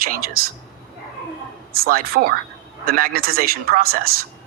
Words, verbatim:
changes. Slide four, the magnetization process.